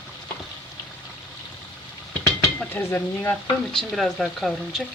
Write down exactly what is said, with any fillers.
Domateslerimi yine attığım için biraz daha kavrulacak.